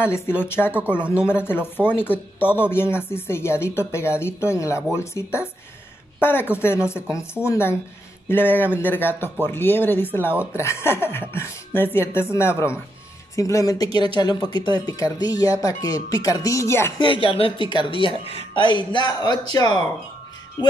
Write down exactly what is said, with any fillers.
al estilo Chaco, con los números telefónicos y todo bien así selladito, pegadito en las bolsitas, para que ustedes no se confundan y le vayan a vender gatos por liebre, dice la otra. No es cierto, es una broma. Simplemente quiero echarle un poquito de picardilla para que... ¡Picardilla! Ya no es picardía. ¡Ay, no! ¡Ocho!